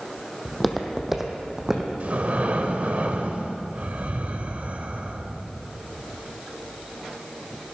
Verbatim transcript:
(no speech)